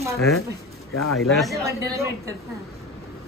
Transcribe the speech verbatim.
आईला